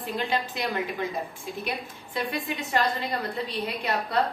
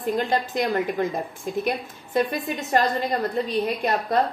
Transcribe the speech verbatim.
Single duct से या multiple duct से, ठीक है। सरफेस से डिस्चार्ज होने का मतलब ये है कि आपका